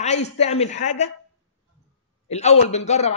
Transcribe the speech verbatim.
عايز تعمل حاجه الاول بنجرب